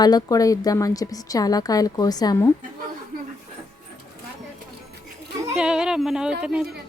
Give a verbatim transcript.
వాళ్ళకు కూడా ఇద్దామని చెప్పేసి చాలా కాయలు కోసాము. ఎవరమ్మా నవ్వుతున్నారు?